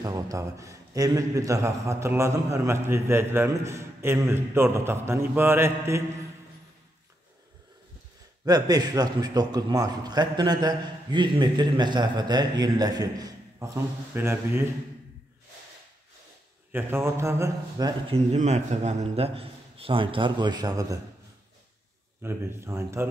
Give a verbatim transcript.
Yataq otağı. Emir bir daha hatırladım, hörmətli izləyicilərimiz. Emir dörd otaqdan ibarətdir. Və beş yüz altmış doqquz marşrut xəttinə də yüz metr məsafədə yerləşir. Baxın, belə bir yataq otağı və ikinci mərtəbənin də sanitar qoşağıdır. Böyle bir sanitar